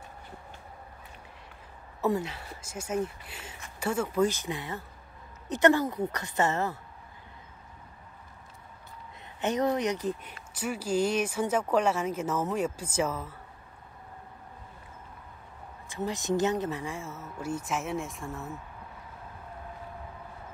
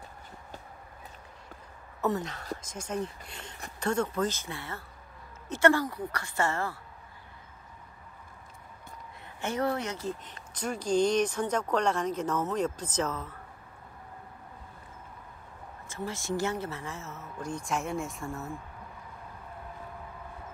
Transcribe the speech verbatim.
어머나 세상에, 더덕 보이시나요? 이따만큼 컸어요. 아이고, 여기 줄기 손잡고 올라가는 게 너무 예쁘죠. 정말 신기한 게 많아요, 우리 자연에서는.